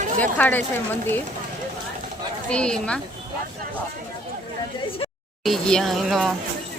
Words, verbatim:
દેખાડે છે મંદિર ટીવીમાં.